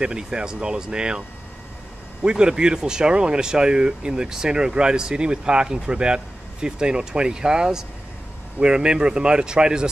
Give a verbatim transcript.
seventy thousand dollars now. We've got a beautiful showroom I'm going to show you in the centre of Greater Sydney with parking for about fifteen or twenty cars. We're a member of the Motor Traders